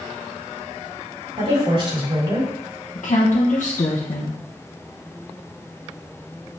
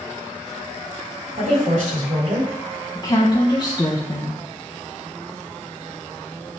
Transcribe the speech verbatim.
But he forced his way in. The Count understood him.